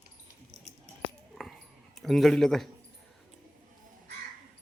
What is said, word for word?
અંજળી લેતા